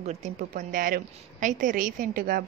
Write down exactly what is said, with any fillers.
గుర్తింపు పొందారు. అయితే రీసెంట్గా